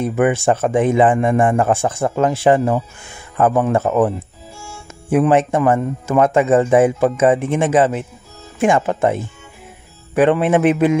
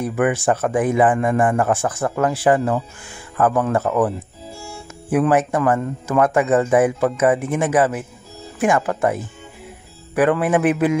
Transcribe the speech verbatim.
receiver sa kadahilanan na nakasaksak lang siya, no, habang naka-on. Yung mic naman tumatagal dahil pagka di ginagamit, pinapatay. Pero may nabibili